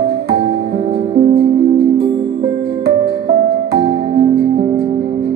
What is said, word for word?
(no speech)